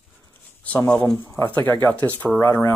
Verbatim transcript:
Some of them, I think I got this for right around